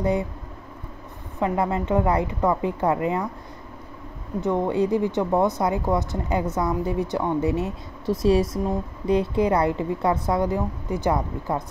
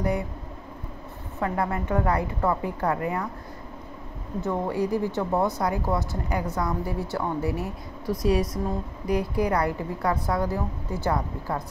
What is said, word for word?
ਦੇ fundamental right topic ਕਰ ਰਹੇ ਹਾਂ ਜੋ ਇਹਦੇ ਵਿੱਚੋਂ ਬਹੁਤ ਸਾਰੇ ਕੁਐਸਚਨ ਐਗਜ਼ਾਮ ਦੇ ਵਿੱਚ ਆਉਂਦੇ ਨੇ। ਤੁਸੀਂ ਇਸ ਨੂੰ ਦੇਖ ਕੇ ਰਾਈਟ ਵੀ ਕਰ ਸਕਦੇ ਹੋ ਅਤੇ ਯਾਦ ਵੀ ਕਰ ਸਕਦੇ ਹੋ।